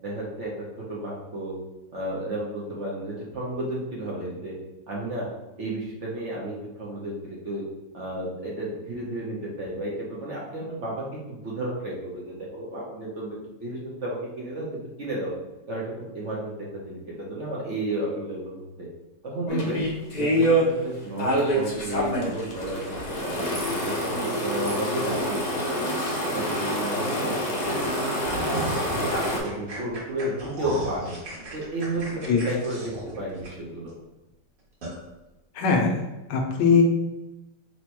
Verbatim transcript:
দেখা যাচ্ছে একটা ছোট বাক্য আ যেমন বলতে পারেন যে একটু সংবেদনশীল হবে যে, আমি না এই বিষয়টা নিয়ে আমি একটু সংবেদনশীল একটু আ এটা ধীরে, ধীরে নিতে চাই বা এই টাইপের মানে আপনি আপনার বাবাকে একটু বোঝানোর ট্রাই করবেন যে, "দেখো আপনি তো একটু ধীরে সুস্থে আমাকে কিনে দাও, কিন্তু কিনে দাও। কারণ এটা খুব এমার্জেন্সি একটা জিনিস। এটার জন্য আমার এই, এই অসুবিধাগুলো হচ্ছে।" তখন দেখবেন Quindi che io alle দিতেও পারে। তো এইভাবে কিন্তু জি। ট্রাই করে দেখতে পারেন বিষয়গুলো। হ্যাঁ, আপনি